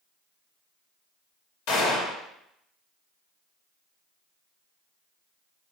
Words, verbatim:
(no speech)